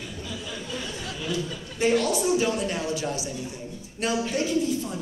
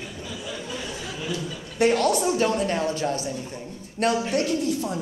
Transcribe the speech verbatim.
They also don't analogize anything. Now, they can be fun